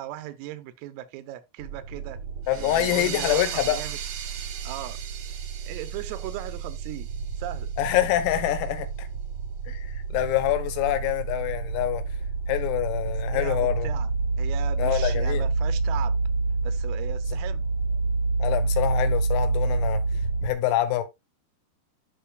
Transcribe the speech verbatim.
واحد يرمي كلمه كده كلمه كده. ما هي هي دي حلاوتها بقى. اه فيش خد واحد وخمسين سهل. لا بيحور بصراحه جامد قوي يعني. لا حلو حلو حوار. هي مش يعني ما فيهاش تعب بس هي بس حلو. لا بصراحه حلو بصراحه الدومنه انا بحب العبها.